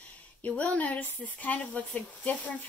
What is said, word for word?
You will notice this kind of looks like different